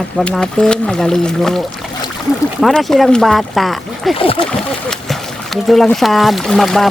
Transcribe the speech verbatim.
Takpan natin, nagaligo. Para silang bata. Dito lang sa mababa.